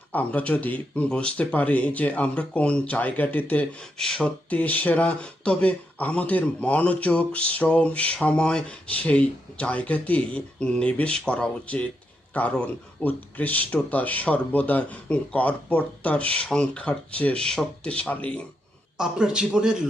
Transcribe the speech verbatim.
আমরা যদি বুঝতে পারি যে আমরা কোন জায়গাটিতে সত্যি সেরা, তবে আমাদের মনোযোগ, শ্রম, সময় সেই জায়গাতেই নিবেশ করা উচিত। কারণ উৎকৃষ্টতা সর্বদা গড়পড়তার সংখ্যার চেয়ে শক্তিশালী। আপনার জীবনের